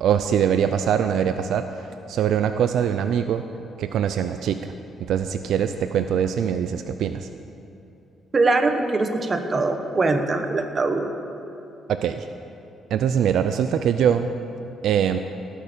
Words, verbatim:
o si debería pasar o no debería pasar, sobre una cosa de un amigo que conoció a una chica. Entonces, si quieres, te cuento de eso y me dices qué opinas. Claro que quiero escuchar todo. Cuéntame, Lau. Ok. Entonces, mira, resulta que yo... Eh,